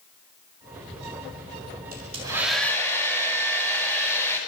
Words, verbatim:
(no speech)